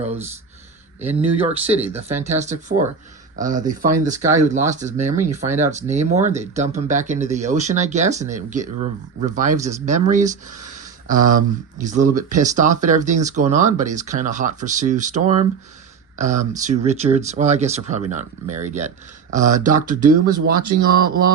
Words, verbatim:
in New York City, the Fantastic Four. Uh, they find this guy who'd lost his memory, and you find out it's Namor. They dump him back into the ocean, I guess, and it get, re revives his memories. Um, he's a little bit pissed off at everything that's going on, but he's kind of hot for Sue Storm. Um, Sue Richards. Well, I guess they're probably not married yet. Uh, Doctor Doom is watching all along.